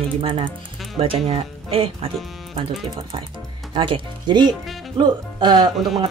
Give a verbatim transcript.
gimana bacanya eh mati one two three four five. Oke, okay, jadi lu uh, untuk mengetahui